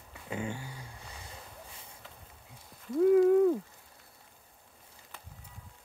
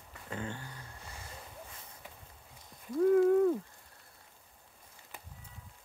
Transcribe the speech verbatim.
Woo!